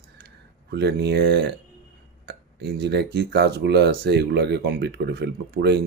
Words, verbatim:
খুলে নিয়ে ইঞ্জিনের কী কাজগুলো আছে এগুলো আগে কমপ্লিট করে ফেলবো। পুরো